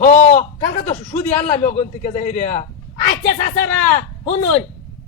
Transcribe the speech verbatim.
ও কালকে তো সুদি আনলাম ওখান থেকে যাই রে। আচ্ছা চাচারা শুনুন